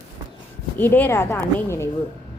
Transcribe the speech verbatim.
இடேராத அன்னை நினைவு.